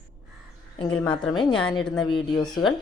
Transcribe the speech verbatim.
എങ്കിൽ മാത്രമേ ഞാനിടുന്ന വീഡിയോസുകൾ